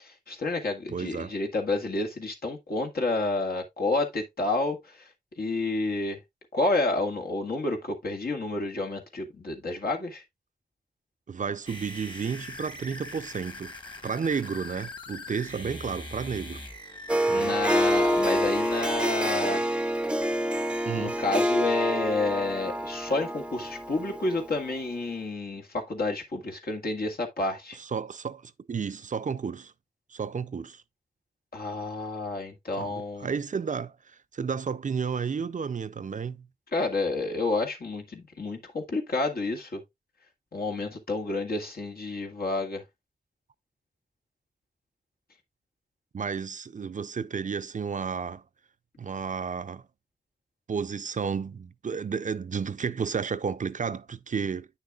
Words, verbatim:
Estranho, né, que a Pois di- é. direita brasileira se diz tão contra a cota e tal. E qual é o, nu- o número que eu perdi? O número de aumento de- de- das vagas? Vai subir de vinte para trinta por cento. Para negro, né? O texto é bem claro, para negro. Na, mas aí na, no Hum. caso é só em concursos públicos ou também em faculdades públicas? Que eu não entendi essa parte. Só, só, isso, só concurso. Só concurso. Ah, Sabe? então. Aí você dá, você dá sua opinião aí, eu dou a minha também. Cara, eu acho muito, muito complicado isso. Um aumento tão grande assim de vaga. Mas você teria assim uma, uma posição do, de- de- do que que você acha complicado? Porque